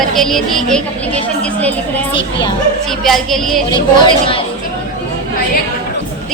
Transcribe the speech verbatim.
के लिए थी, एक एप्लीकेशन किस लिए लिख रहे हैं? सीपीआर सीपीआर के लिए।